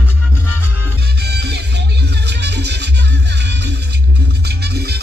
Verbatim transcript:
(no speech)